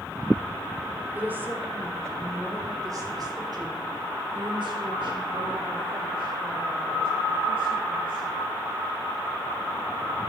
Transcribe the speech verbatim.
Recently, Morocco specifically, demonstration for